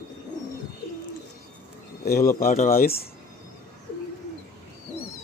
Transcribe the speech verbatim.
এই হলো powder rice.